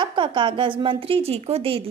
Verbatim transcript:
आपका कागज मंत्री जी को दे दिया।